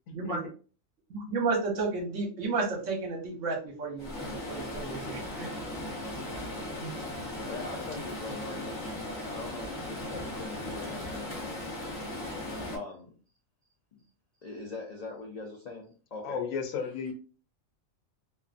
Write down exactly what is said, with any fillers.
You must, you must have took it deep. You must have taken a deep breath before you. um, is that is that what you guys are saying? Okay. Oh yes, sir.